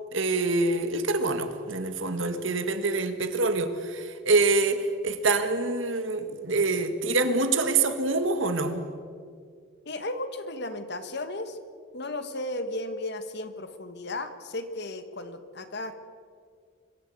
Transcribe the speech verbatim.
eh, el carbono, en el fondo, el que depende del petróleo. Eh, ¿están, eh, ¿Tiran mucho de esos humos o no? Eh, hay muchas reglamentaciones, no lo sé bien, bien así en profundidad. Sé que cuando acá